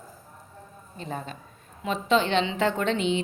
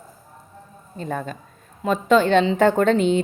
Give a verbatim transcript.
ఇలాగా మొత్తం ఇదంతా కూడా నీట్